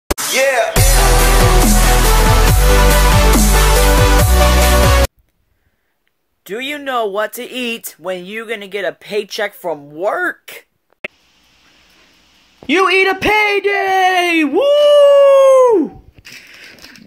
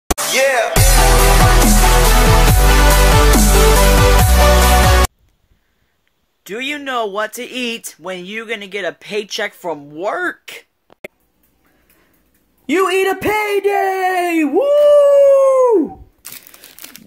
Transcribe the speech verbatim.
Yeah. Do you know what to eat when you're gonna get a paycheck from work? You eat a payday! Woo!